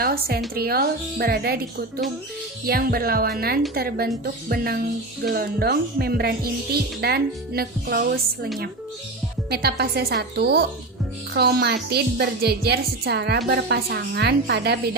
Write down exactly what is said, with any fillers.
Centriole berada di kutub yang berlawanan, terbentuk benang gelondong, membran inti, dan nukleus lenyap. Metafase satu, kromatid berjejer secara berpasangan pada bidang